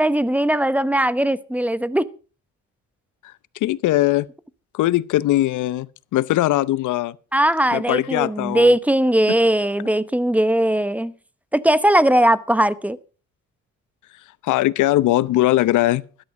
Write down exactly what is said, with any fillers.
मैं जीत गई ना, बस अब मैं आगे रिस्क नहीं ले सकती। ठीक है, कोई दिक्कत नहीं है, मैं फिर हरा दूंगा। हाँ हाँ, मैं पढ़ के देखिए आता हूँ। देखेंगे देखेंगे। तो कैसा लग रहा है आपको हार के? हार के यार बहुत बुरा लग रहा है।